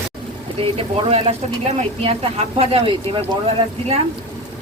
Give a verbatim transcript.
এটা এটা বড় এলাচটা দিলাম, এই পেঁয়াজটা হাফ ভাজা হয়েছে, এবার বড় এলাচ দিলাম,